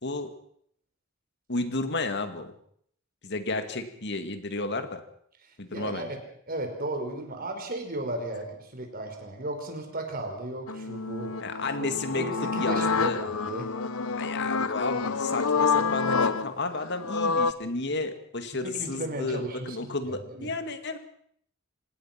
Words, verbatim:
Bu uydurma ya bu. Bize gerçek diye yediriyorlar da. Ya Uydurma bence. evet, evet doğru uydurma. Abi şey diyorlar yani sürekli Einstein'a. Yok sınıfta kaldı, yok şu bu. Ya annesi Yirmi mektup sekiz yaşına yazdı. geldi. Ya bu abi saçma sapan hani tam, abi adam iyiydi işte. Niye Sürekli ütülemeye başarısızlığı bakın çalışıyorsun okulda. yani. Yani